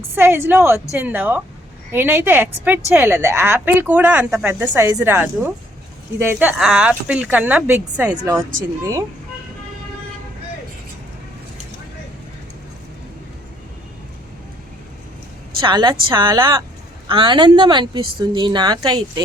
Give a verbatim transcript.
సైజులో వచ్చిందో నేనైతే ఎక్స్పెక్ట్ చేయలేదు. యాపిల్ కూడా అంత పెద్ద సైజు రాదు, ఇదైతే యాపిల్ కన్నా బిగ్ సైజులో వచ్చింది. చాలా చాలా ఆనందం అనిపిస్తుంది నాకైతే.